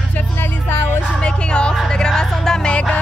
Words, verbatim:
A gente vai finalizar hoje o making off da gravação da Mega.